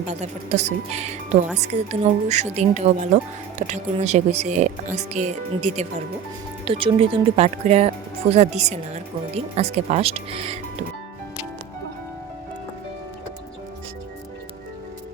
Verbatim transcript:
বাধা পড়তেছই। তো আজকে তো অবশ্য দিনটাও ভালো, তো ঠাকুরমশাই কইছে আজকে দিতে পারবো। তো চণ্ডী টণ্ডী পাঠ করে পূজা দিছে না আর কোনোদিন, আজকে ফার্স্ট। তো